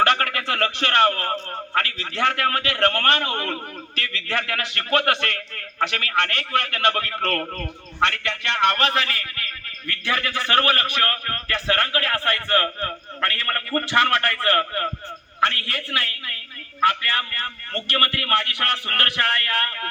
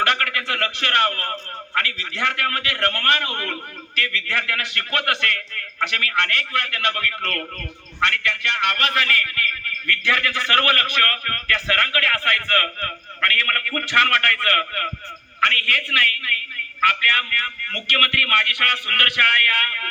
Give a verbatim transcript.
बोर्डाकडे त्याचं लक्ष राहावं आणि विद्यार्थ्यांमध्ये रममान होऊन ते विद्यार्थ्यांना शिकवत असे असे मी अनेक वेळा त्यांना बघितलो आणि त्यांच्या आवाजाने विद्यार्थ्यांचं सर्व लक्ष त्या सरांकडे असायचं आणि हे मला खूप छान वाटायचं. आणि हेच नाही, आपल्या मुख्यमंत्री माझी शाळा सुंदर शाळा या